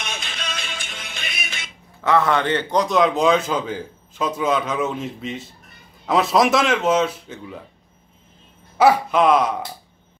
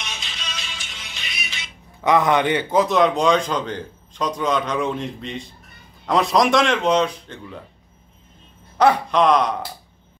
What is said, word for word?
আহারে, কত আর বয়স হবে? সতেরো আঠারো উনিশ বিশ, আমার সন্তানের বয়স এগুলা। আহা।